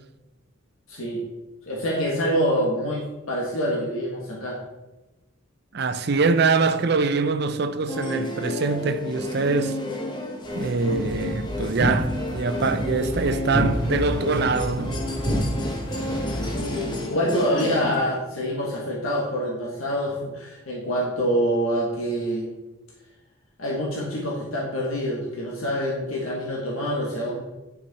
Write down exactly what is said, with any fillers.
Sí, o sea que es algo muy parecido a lo que vivimos acá. Así es, nada más que lo vivimos nosotros en el presente y ustedes eh, pues ya, ya, pa- ya está- están del otro lado, ¿no? Igual todavía seguimos afectados por el pasado en cuanto a que hay muchos chicos que están perdidos, que no saben qué camino tomar, o sea,